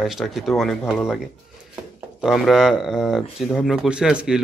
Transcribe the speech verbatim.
পায়েসটা খেতেও অনেক ভালো লাগে। তো আমরা চিন্তা ভাবনা করছি আজকে